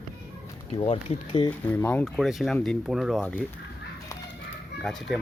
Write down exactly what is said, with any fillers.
অর্কিডকে আমি মাউন্ট করেছিলাম দিন পনেরো আগে গাছেতে